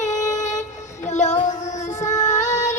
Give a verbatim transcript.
लोग